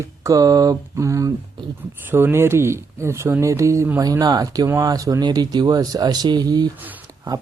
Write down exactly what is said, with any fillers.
एक सोनेरी सोनेरी महिना किंवा सोनेरी दिवस असेही